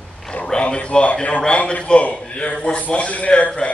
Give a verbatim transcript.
Around the clock and around the globe, the Air Force launches an aircraft